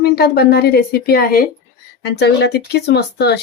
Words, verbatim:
मिनिटात बनणारी रेसिपी आहे आणि चवीला तितकीच मस्त अशी